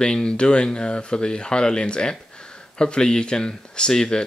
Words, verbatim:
been doing uh, for the HoloLens app. Hopefully you can see that